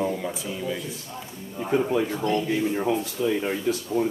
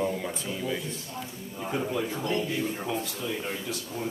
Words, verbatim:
On my teammates. You could have played your bowl game in your home state. Are you disappointed?